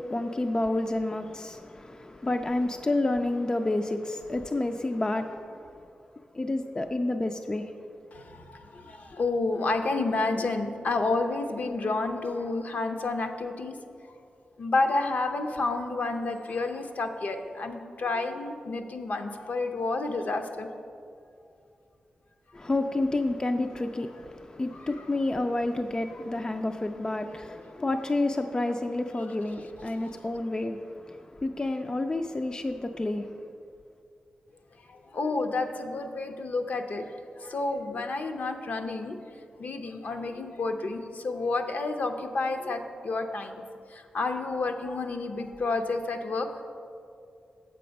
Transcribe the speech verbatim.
wonky bowls and mugs. But I'm still learning the basics. It's messy, but it is the in the best way. Oh, I can imagine. I've always been drawn to hands on activities, but I haven't found one that really stuck yet. I'm trying knitting once, but it was a disaster. Hawkinting can be tricky. It took me a while to get the hang of it, but pottery is surprisingly forgiving in its own way. You can always reshape the clay. Oh, that's a good way to look at it. So, when are you not running, reading, or making poetry? So, what else occupies at your times? Are you working on any big projects at work?